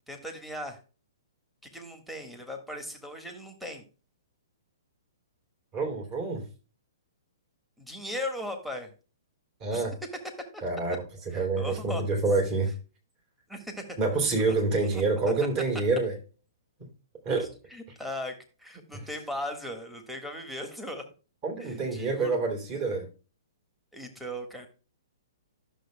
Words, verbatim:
Tenta adivinhar. O que que ele não tem? Ele vai aparecer da hoje, ele não tem. Vrum, vrum. Dinheiro, rapaz. Ah, caralho, pensei que era alguma coisa que eu não podia falar Nossa. aqui. Não é possível que não tem dinheiro. Como que não tem dinheiro, velho? Ah, não tem base, mano. Não tem cabimento, mano. Como que não tem dinheiro pela Juro. Aparecida, velho? Então, cara.